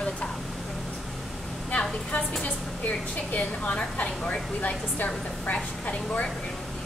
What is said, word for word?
the top. Now, because we just prepared chicken on our cutting board, we like to start with a fresh cutting board. We're going to use